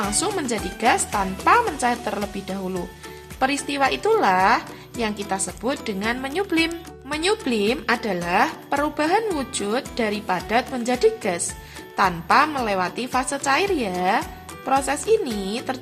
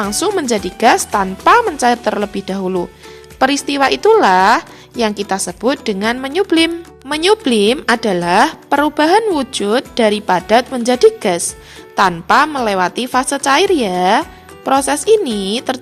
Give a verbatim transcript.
langsung menjadi gas tanpa mencair terlebih dahulu. Peristiwa itulah yang kita sebut dengan menyublim. Menyublim adalah perubahan wujud dari padat menjadi gas tanpa melewati fase cair ya. Proses ini terjadi